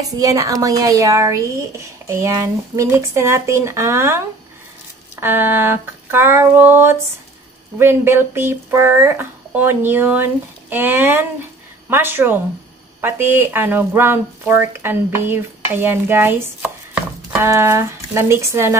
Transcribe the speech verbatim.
Yan na ang mangyayari. Ayan. Minix na natin ang uh, carrots, green bell pepper, onion, and mushroom. Pati ano, ground pork and beef. Ayan guys. Uh, na-mix na